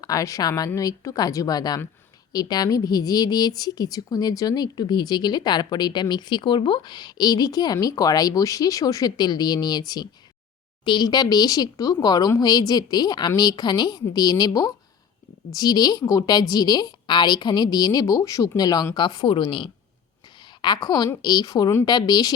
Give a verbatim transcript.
আর সামান্য একটু কাজু বাদাম। এটা আমি ভিজিয়ে দিয়েছি কিছুক্ষণের জন্য, একটু ভিজে গেলে তারপরে এটা মিক্সি করব। এইদিকে আমি কড়াই বসিয়ে সর্ষের তেল দিয়ে নিয়েছি। তেলটা বেশ একটু গরম হয়ে যেতে আমি এখানে দিয়ে নেব জিরে, গোটা জিরে, আর এখানে দিয়ে নেব শুকনো লঙ্কা ফোড়নে। এখন এই ফোড়নটা বেশ